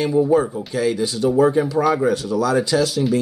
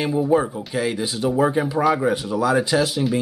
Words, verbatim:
will work, okay? This is a work in progress. There's a lot of testing being